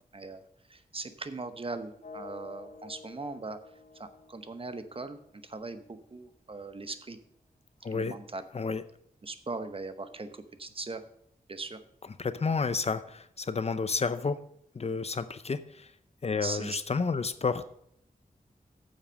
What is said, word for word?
Et heu, c'est primordial, heu, en ce moment, bah, enfin, quand on est à l'école, on travaille beaucoup, heu, l'esprit, le Oui, mental. oui. Le sport, il va y avoir quelques petites heures, bien sûr. Complètement et ça ça demande au cerveau de s'impliquer et heu, C'est justement le sport